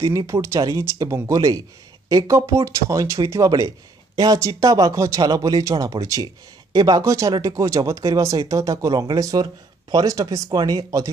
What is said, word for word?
तीन फुट चार इंच और गोले एक फुट छह इंच होता बेले यह चिता बाघ छाल बोली जमापड़ी। ए बाघ छालटी को जबत करने सहित लंगलेश्वर फॉरेस्ट ऑफिस को आनी अधिक